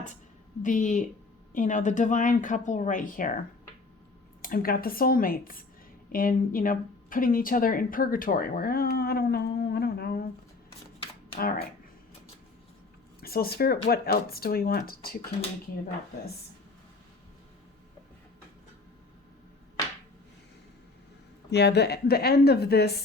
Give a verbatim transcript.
the, you know, the divine couple right here. I've got the soulmates and, you know, putting each other in purgatory where, oh, I don't know, I don't know. All right. So Spirit, what else do we want to communicate about this? Yeah, the, the end of this